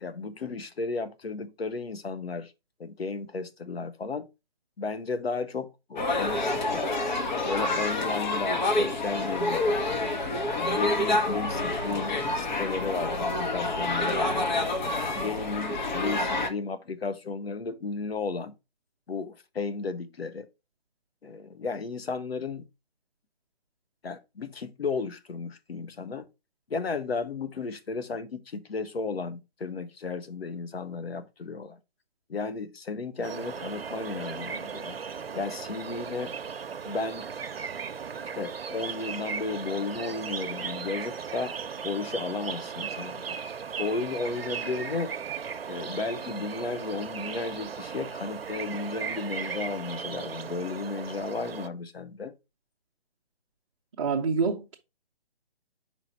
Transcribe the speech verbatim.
ya bu tür işleri yaptırdıkları insanlar, game testerlar falan bence daha çok böyle online'da sosyal medya siteleri var, yeni stream aplikasyonlarında ünlü olan bu fame dedikleri yani insanların yani bir kitle oluşturmuş diyeyim sana. Genelde abi bu tür işleri sanki kitlesi olan tırnak içerisinde insanlara yaptırıyorlar. Yani senin kendini tanıtman yani. Yani C V'ne ben işte on yıldan beri bu oyunu oynuyorum yazıp da o işi alamazsın sen. O oyunu oynadığını e, belki binlerce, on binlerce kişiye kanıtlayabileceğin bir mecra olması lazım. Böyle bir mecra var mı abi sende? Abi yok.